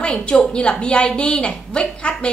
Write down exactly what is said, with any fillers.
hình trụ như là bê i đê này, vê i xê, hát bê